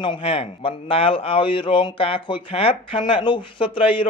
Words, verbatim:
นองห่างบรรดาเอารองกาโคยคาดขณะนุสตรี